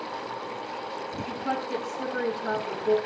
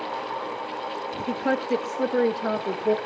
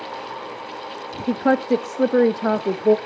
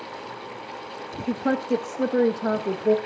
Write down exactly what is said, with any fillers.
He touched its slippery top with both